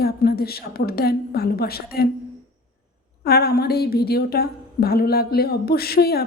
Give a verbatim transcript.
আপনাদের সাপোর্ট দেন, ভালোবাসা দেন। আর আমার এই ভিডিওটা ভালো লাগলে অবশ্যই